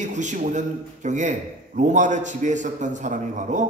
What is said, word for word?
구십오 년경에 로마를 지배했었던 사람이 바로